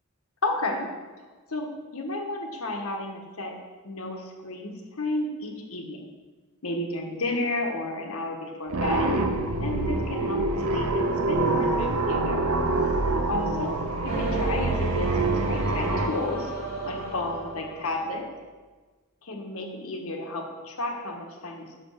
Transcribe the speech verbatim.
Okay. So, you might want to try having a set no screens time each evening, maybe during dinner or an hour before bed, and this can help you sleep and spend more time together. Also, you can try using easy screen time tools on phones like tablets can make it easier to help track how much time you